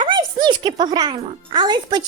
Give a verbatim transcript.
Давай в сніжки пограємо, але спочатку